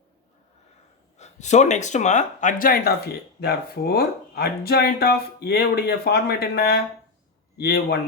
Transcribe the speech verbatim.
So நெக்ஸ்ட்டுமா adjoint of A. Therefore adjoint of ஏ உடைய format என்ன? ஏ one